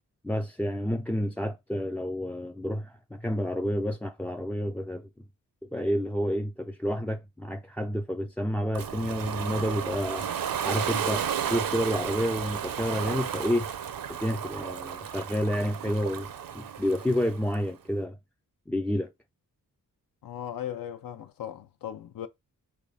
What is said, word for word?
بس يعني ممكن ساعات لو باروح مكان بالعربية وباسمع في العربية وبت بيبقى إيه اللي هو إيه، أنت مش لوحدك معاك حد فبتسمّع بقى الدنيا والموضوع بيبقى عارف أنت صوت كده بالعربية وأنت مشغّل أغاني فإيه، الدنيا بتبقى شغّالة يعني حلوة وبيبقى في vibe معيّن كده بييجي لك. آه، أيوه، أيوه فاهمك طبعًا. طب